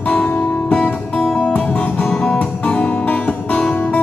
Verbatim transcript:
(no speech)